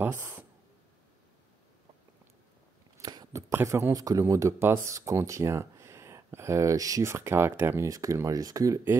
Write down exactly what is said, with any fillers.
passe. De préférence que le mot de passe contient euh, chiffre, caractère minuscule, majuscule et